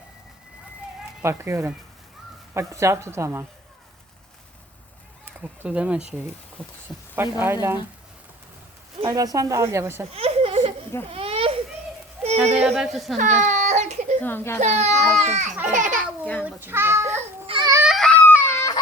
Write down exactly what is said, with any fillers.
Bakıyorum. Bak güzel tut ama. Koktu deme şey kokusu. Bak Ayla. Ayla sen de al yavaş yavaş. Gel. Gel beraber tutalım gel. Tamam gel ben bakayım sana. Gel, gel bakayım gel.